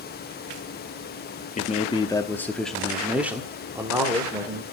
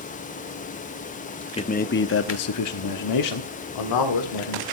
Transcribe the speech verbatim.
It may be that with sufficient imagination, a novel,